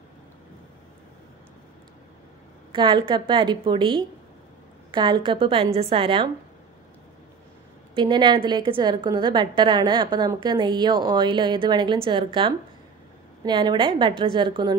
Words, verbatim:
കാൽ കപ്പ് അരിപ്പൊടി, കാൽ കപ്പ് പഞ്ചസാര. പിന്നെ ഞാൻ ഇതിലേക്ക് ചേർക്കുന്നത് ബട്ടറാണ്. അപ്പോൾ നമുക്ക് നെയ്യോ ഓയിലോ ഏത് വേണമെങ്കിലും ചേർക്കാം. ഞാനിവിടെ ബട്ടർ ചേർക്കുന്നുണ്ട്.